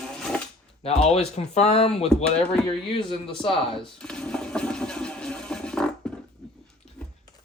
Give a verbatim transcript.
Now always confirm with whatever you're using the size.